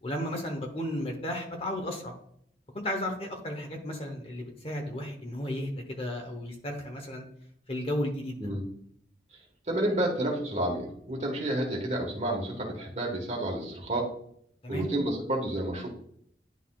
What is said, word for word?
ولمّا مثلًا باكون مرتاح باتعوّد أسرع، فكنت عايز أعرف إيه أكتر الحاجات مثلًا اللي بتساعد الواحد إن هو يهدى كده أو يسترخى مثلًا في الجو الجديد ده؟ إمم. تمارين بقى التنفس العميق وتمشية هادية كده أو سماع موسيقى بتحبها بيساعدوا على الاسترخاء، تمام. وروتين بسيط برضه زي مشروب